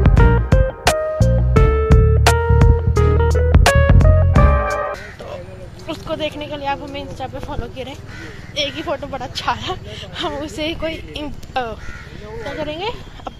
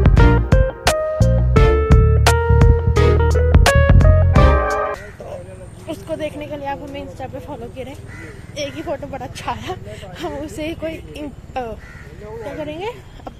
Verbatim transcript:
उसको देखने के लिए आप हमें इंस्टा पे फॉलो करें। एक ही फोटो बड़ा अच्छा है, हम उसे कोई क्या करेंगे